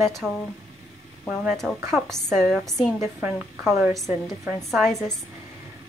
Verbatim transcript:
metal, well, metal cups. So I've seen different colors and different sizes.